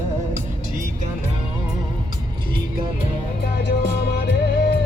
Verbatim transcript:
ঠিকানা ঠিকানা